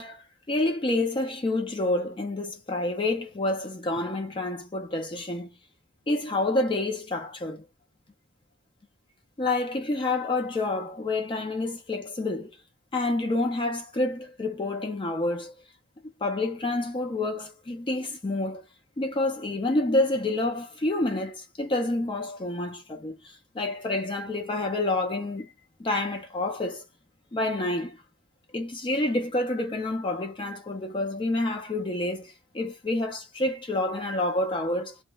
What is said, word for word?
really plays a huge role in this private versus government transport decision is how the day is structured. Like if you have a job where timing is flexible and you don't have script reporting hours, public transport works pretty smooth because even if there's a delay of few minutes, it doesn't cause too much trouble. Like for example, if I have a login time at office by nine, it's really difficult to depend on public transport because we may have few delays if we have strict login and logout hours.